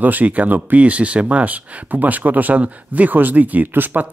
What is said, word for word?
δώσει ικανοποίηση σε μας που μας σκότωσαν δίχως δίκη, τους πατέρες